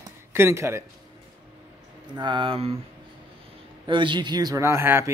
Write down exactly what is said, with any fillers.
Couldn't cut it. Um, the G P Us were not happy.